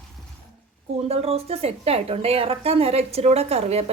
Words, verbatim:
കൂന്തൽ റോസ്റ്റ് സെറ്റായിട്ടുണ്ട്. ഇറക്കാൻ നേരം ഇച്ചിരി കൂടെ കറിവേപ്പില